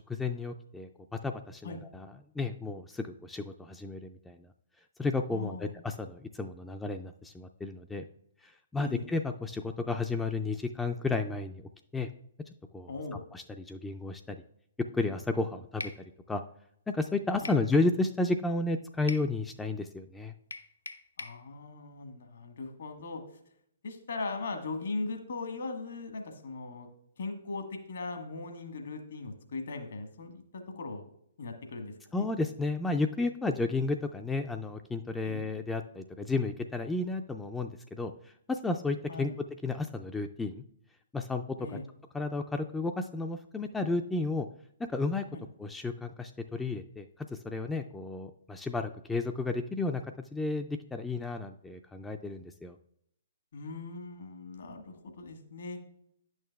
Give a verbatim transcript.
直前に起きて、こうバタバタしなはい。がら、ね、もうすぐこう仕事を始めるみたいな、それがこう、もうだいたいああ。朝のいつもの流れになってしまっているので、まあ、できはい。ればこう仕事が始まるにじかんくらい前に起きて、ま、ちょっとこう散おお。歩したりジョギングをしたり、ゆっくり朝ごはんを食べたりとか、なんかそういった朝の充実した時間をね、使えるようにしたいんですよね。ああ、なるほど。でしたら、まあ、ジョギングと言わず、なんかその、健康的なモーニングルーティンを作りたいみたいな、そういったところになってくるんですかね？そうですね。まあ、ゆくゆくはジョギングとかね、あの、筋トはい。レであったりとか、ジム行けたらいいなとも思うんですけど、まずはそういった健はい。康的な朝のルーティン、ま、散歩とかちょっええ。と体を軽く動かすのも含めたルーティンを、なんかうまいこはい。とこう習慣化して取り入れて、かつそれをね、こう、ま、しばらく継続ができるような形でできたらいいななんて考えてるんですよ。うーん、なるほどですね。